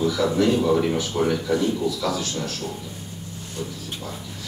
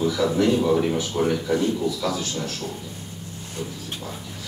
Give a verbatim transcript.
В выходные во время школьных каникул сказочное шоу в этой парке.